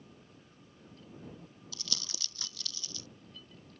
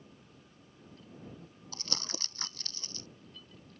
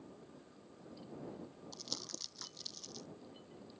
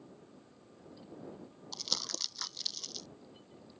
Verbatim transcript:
(no speech)